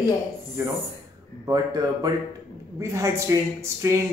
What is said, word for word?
Yes. You know, but uh, but we've had strained strained